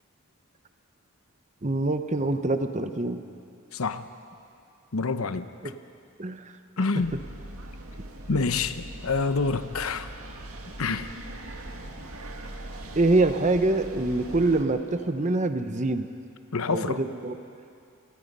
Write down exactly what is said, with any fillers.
ممكن نقول تلاتة وتلاتين. صح، برافو عليك. ماشي، آه دورك. ايه هي الحاجة اللي كل ما بتاخد منها بتزيد او الحفرة. بتكبر؟